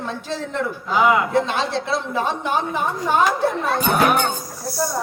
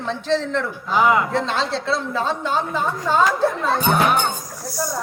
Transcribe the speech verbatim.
మంచిగా తిన్నాడు నాలుగు ఎక్కడ